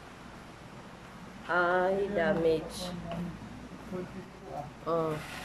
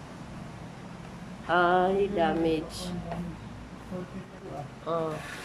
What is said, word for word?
High damage. Oh.